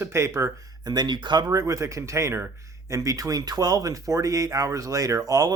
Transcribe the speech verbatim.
of paper, and then you cover it with a container, and between twelve and forty-eight hours later, all